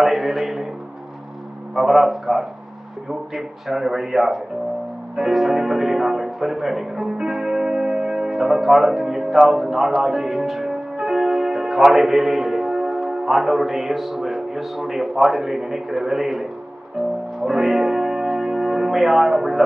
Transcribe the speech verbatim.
வேளையிலே power of God YouTube channel வழியாக சந்திப்பதிலே நாங்கள் பெருமை அடைகிறோம். தவ காலத்தின் எட்டாவது நாளாகிய இன்று காலை வேளையிலே ஆண்டவருடைய இயேசுவை இயேசுடைய பாடுகளை நினைக்கிற வேளையிலே அவருடைய உண்மையான உள்ள